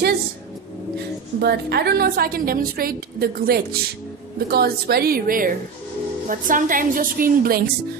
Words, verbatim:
But I don't know if I can demonstrate the glitch because it's very rare. But sometimes your screen blinks.